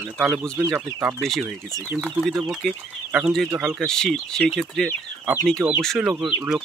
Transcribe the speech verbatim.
তাহলে বুঝবেন যে আপনি তাপ বেশি হয়ে গেছে। কিন্তু প্রকৃতপক্ষে এখন যেহেতু হালকা শীত, সেই ক্ষেত্রে আপনি কি অবশ্যই লক্ষ্য